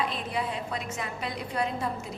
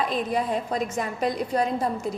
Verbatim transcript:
area है, for example if you are in Dhamtari